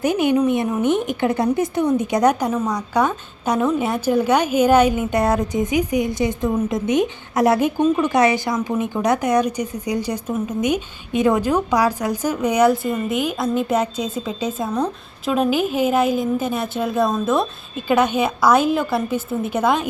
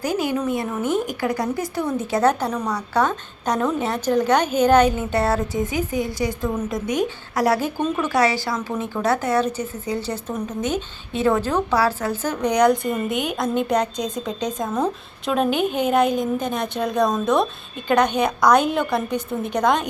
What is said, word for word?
నేను మీ అనుని ఇక్కడ కనిపిస్తూ ఉంది కదా, తను మా అక్క. తను న్యాచురల్గా హెయిర్ ఆయిల్ని తయారు చేసి సేల్ చేస్తూ ఉంటుంది. అలాగే కుంకుడుకాయ షాంపూని కూడా తయారు చేసి సేల్ చేస్తూ ఉంటుంది. ఈరోజు పార్సల్స్ వేయాల్సి ఉంది, అన్నీ ప్యాక్ చేసి పెట్టేశాము. చూడండి హెయిర్ ఆయిల్ ఎంత న్యాచురల్గా ఉందో. ఇక్కడ హెయిర్ ఆయిల్లో కనిపిస్తుంది కదా,